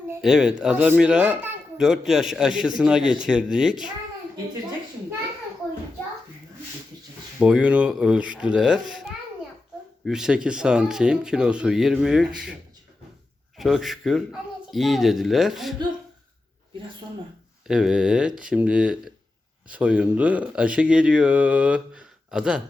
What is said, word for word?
Evet, Adamira dört yaş aşısına getirdik. Getirecek şimdi. Nereden koyacağız? Boyunu ölçtüler. yüz sekiz santim, kilosu yirmi üç. Çok şükür iyi dediler. Dur. Biraz sonra. Evet, şimdi soyundu. Aşı geliyor. Ada,